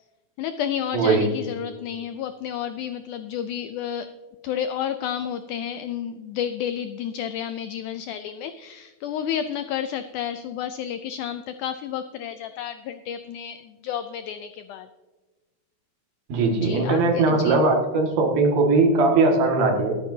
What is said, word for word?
है ना? कहीं और जाने वही। की ज़रूरत नहीं है, वो अपने और भी मतलब जो भी अ, थोड़े और काम होते हैं इन डे डेली दिनचर्या में, जीवन शैली में, तो वो भी अपना कर सकता है, सुबह से लेके शाम तक काफ़ी वक़्त रह जाता है आठ घंटे अपने जॉब में देने के बाद। जी, जी। जी, इंटरनेट ने आपके जी। मतलब आजकल शॉपिंग को भी काफ़ी आसान बना दिया है।